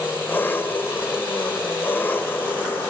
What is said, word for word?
(no speech)